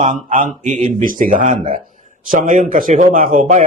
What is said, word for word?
ang, ang iimbestigahan. Sa ngayon kasi ho mga kababayan,